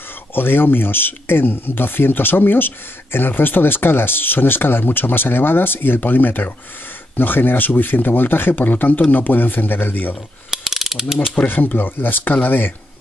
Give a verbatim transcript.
o de ohmios en doscientos ohmios. En el resto de escalas son escalas mucho más elevadas y el polímetro no genera suficiente voltaje, por lo tanto no puede encender el diodo. Pondremos por ejemplo la escala de